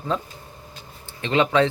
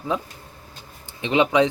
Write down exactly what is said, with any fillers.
আপনার এগুলা প্রাইস